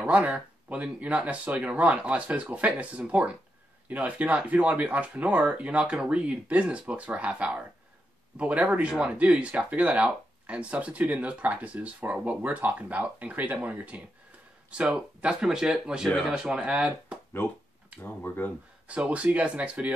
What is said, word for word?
a runner, well then you're not necessarily going to run unless physical fitness is important. You know, if you're not, if you don't want to be an entrepreneur, you're not going to read business books for a half hour. But whatever it is yeah. you want to do, you just got to figure that out and substitute in those practices for what we're talking about and create that morning routine. So that's pretty much it. Unless you have yeah. anything else you want to add. Nope. No, we're good. So we'll see you guys in the next video.